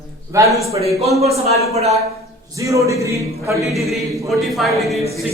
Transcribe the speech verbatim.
Values पढ़े। कौन कौन सा वैल्यू पढ़ा है? Zero degree, thirty degree, forty five degree,